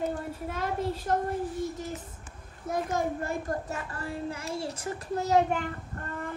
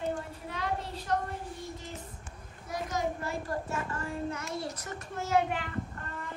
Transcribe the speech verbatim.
Everyone, today I'll be showing you this Lego robot that I made. It took me about um